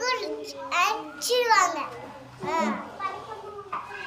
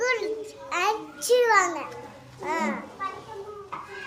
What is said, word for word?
அச்சிவாங்க.